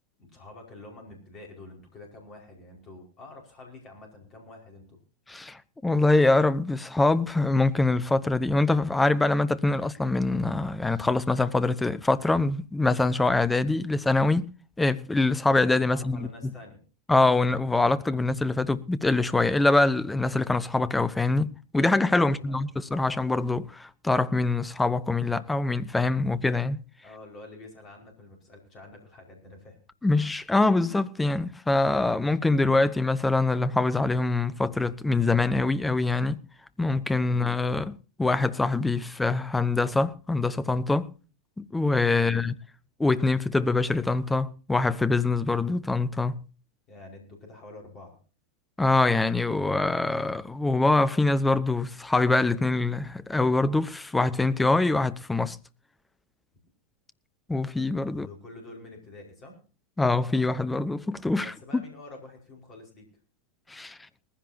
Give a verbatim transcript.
صحابك اللي هم من ابتدائي دول انتوا كده كام واحد؟ يعني انتوا اقرب صحاب ليك عامة كام واحد انتوا؟ والله أقرب صحاب ممكن الفترة دي، وأنت عارف بقى لما أنت بتنقل أصلا من يعني تخلص مثلا فترة فترة مثلا شقة إعدادي لثانوي، إيه، في الأصحاب إعدادي تتعرف على مثلا. ناس تانية. اه ون- وعلاقتك بالناس اللي فاتوا بتقل شوية، إلا بقى ال- الناس اللي كانوا صحابك أوي، فاهمني؟ ودي حاجة حلوة مش حاجة وحشة الصراحة، عشان برضو تعرف مين صحابك ومين لأ أو مين فاهم وكده يعني. اه، اللي هو اللي بيسأل عنك واللي ما بيسألش عنك والحاجات دي، انا فاهم. مش اه بالظبط يعني، فممكن دلوقتي مثلا اللي محافظ عليهم فترة من زمان أوي أوي يعني، ممكن آه واحد صاحبي في هندسة هندسة طنطا، و... واتنين في طب بشري طنطا، واحد في بيزنس برضو طنطا. يعني انتوا كده حوالي أربعة. اه يعني و... وبقى في ناس برضو صحابي بقى الاتنين أوي برضو، في واحد في ام تي اي وواحد في ماست، وفي برضو وكل دول من ابتدائي صح؟ اه وفي واحد برضو في اكتوبر. بس بقى مين أقرب واحد فيهم خالص ليك؟